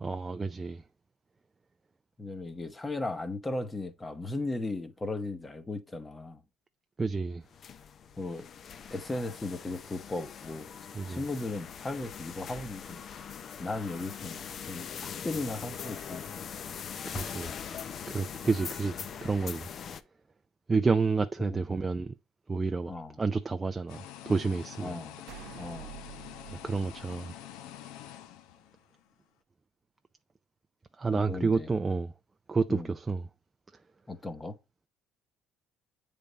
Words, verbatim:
어, 그지. 왜냐면 이게 사회랑 안 떨어지니까 무슨 일이 벌어지는지 알고 있잖아. 그지. 뭐 에스엔에스도 계속 볼 거고 그지. 친구들은 사회에서 이거 하고 있는데 나는 여기서 학교나 하고 있고. 그, 그지, 그지. 그런 거지. 의경 같은 애들 보면 오히려 막 안 어, 좋다고 하잖아. 도심에 있으면. 어, 어. 그런 것처럼. 아, 난 그리고 그런데 또, 어, 그것도 음, 웃겼어. 어떤 거?